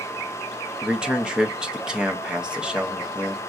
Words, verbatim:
The return trip to the camp passed the shelter field.